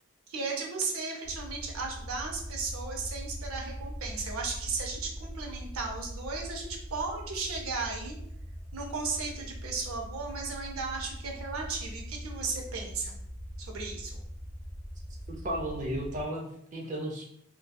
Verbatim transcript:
Que é de você efetivamente ajudar as pessoas sem esperar recompensa. Eu acho que se a gente complementar os dois, a gente pode chegar aí no conceito de pessoa boa, mas eu ainda acho que é relativo. E o que, que você pensa sobre isso? Você falando aí, eu tava tentando